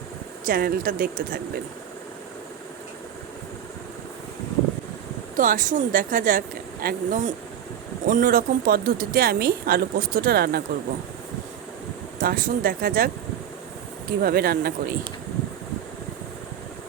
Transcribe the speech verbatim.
চ্যানেলটা দেখতে থাকবেন। তো আসুন দেখা যাক একদম অন্যরকম পদ্ধতিতে আমি আলু পোস্তটা রান্না করব। তো আসুন দেখা যাক কিভাবে রান্না করি।